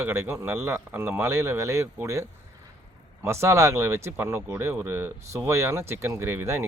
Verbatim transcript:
கிடைக்கும். நல்லா அந்த மலையில் விளையக்கூடிய மசாலாக்களை வச்சு பண்ணக்கூடிய ஒரு சுவையான சிக்கன் கிரேவி தான்